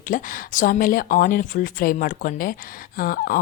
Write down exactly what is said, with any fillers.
So ಆಮೇಲೆ onion full fry ಮಾಡಿಕೊಂಡೆ.